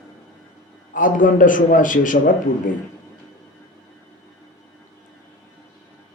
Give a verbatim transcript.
আধ ঘন্টা সময় শেষ হবার পূর্বেই।